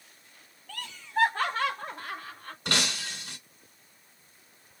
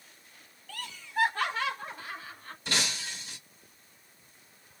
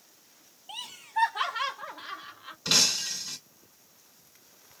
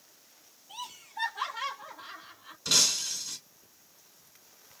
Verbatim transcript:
(no speech)